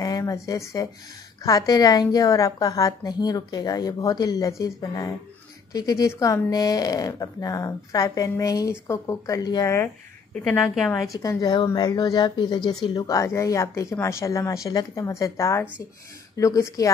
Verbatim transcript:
हैं, मज़े से खाते जाएंगे और आपका हाथ नहीं रुकेगा। ये बहुत ही लजीज बना है। ठीक है जी, इसको हमने अपना फ्राई पैन में ही इसको कुक कर लिया है, इतना कि हमारी चिकन जो है वो मेल्ट हो जाए, पिज़्ज़ा जैसी लुक आ जाए। ये आप देखिए माशाल्लाह माशाल्लाह कितना मज़ेदार सी लुक इसकी